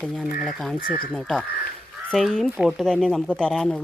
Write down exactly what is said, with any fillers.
ഞാൻ നിങ്ങളെ കാണിച്ചു തരുന്നു കേട്ടോ. സെയിം പോട്ട് തന്നെ നമുക്ക് തരാനുള്ളൂ.